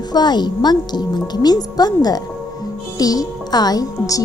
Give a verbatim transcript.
Y monkey, monkey means bandar. T I G